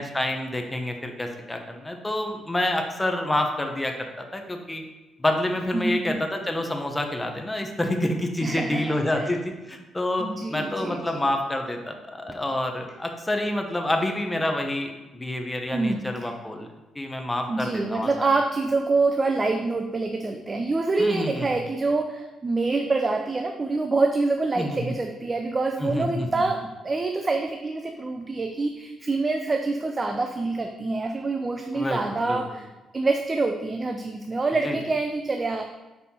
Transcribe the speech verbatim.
Time देखेंगे फिर कैसे क्या करना है। तो मैं अक्सर माफ़ कर दिया करता था क्योंकि बदले में फिर मैं ये कहता था चलो समोसा खिला देना, इस तरीके की चीज़ें डील हो जाती थी। तो जी, मैं तो जी, मतलब जी। माफ़ कर देता था और अक्सर ही मतलब अभी भी मेरा वही बिहेवियर या हुँ। नेचर आप बोल लें कि मैं माफ़ कर जी, देता हूँ मतलब आसानी आप से। चीज़ों को थोड़ा लाइट नोट पे लेके चलते हैं। यूजुअली हुँ, मैंने हुँ, देखा है हुँ। कि जो मेल प्रजाति है ना पूरी, वो बहुत चीज़ों को हुँ, लाइट हुँ, लेके हुँ। चलती है, बिकॉज़ हुँ, वो हुँ, लोग हुँ, इतना, हुँ, हुँ। ये तो साइंटिफिकली वैसे प्रूव्ड ही है कि फीमेल्स हर चीज़ को ज़्यादा फ़ील करती हैं या फिर वो इमोशनली बिल्कुल, ज़्यादा बिल्कुल। इन्वेस्टेड होती हैं हर चीज़ में, और जी, लड़के क्या जी। हैं कि चले आप